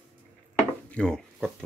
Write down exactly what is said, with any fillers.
Joo, katso.